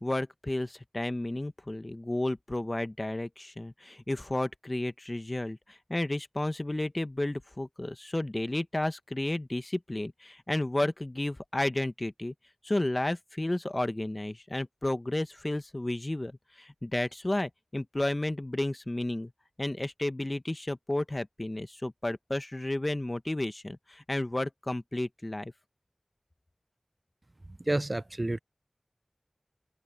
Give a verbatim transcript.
work feels time meaningfully. Goal provide direction, effort create result, and responsibility build focus. So daily tasks create discipline, and work give identity. So life feels organized, and progress feels visible. That's why employment brings meaning, and stability support happiness. So purpose driven motivation and work complete life. Yes, absolutely.